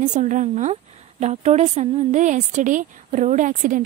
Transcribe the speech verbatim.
என்ன சொல்கிறாங்கன்னா, டாக்டரோட சன் வந்து எஸ்டர்டே ரோடு ஆக்சிடெண்ட்